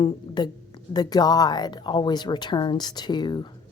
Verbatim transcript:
the the God always returns to